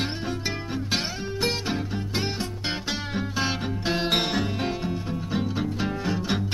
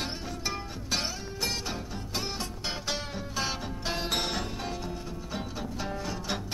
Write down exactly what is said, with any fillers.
(no speech)